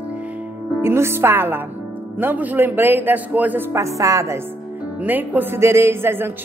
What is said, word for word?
E nos fala: não vos lembrei das coisas passadas, nem considereis as antigas.